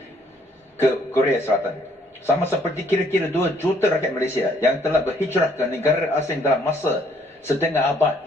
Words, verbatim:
ke Korea Selatan. Sama seperti kira-kira dua juta rakyat Malaysia yang telah berhijrah ke negara asing dalam masa setengah abad